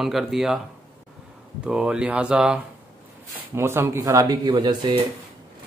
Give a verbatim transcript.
on कर दिया, तो लिहाजा मौसम की ख़राबी की वजह से